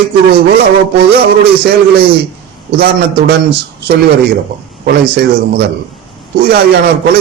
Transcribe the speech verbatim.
கூறுவது போல் அவ்வப்போது அவருடைய செயல்களை உதாரணத்துடன் சொல்லி வருகிறோம். கொலை செய்தது முதல் தூய ஆவியானவர் கொலை